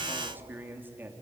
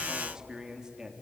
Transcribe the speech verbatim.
experience and